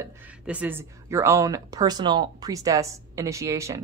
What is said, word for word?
This is your own personal priestess initiation.